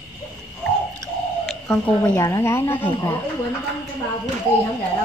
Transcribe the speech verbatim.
Con cu bây giờ nó gái nó thiệt là